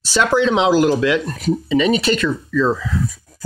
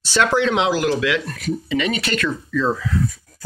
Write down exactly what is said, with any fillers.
separate them out a little bit, and then you take your, your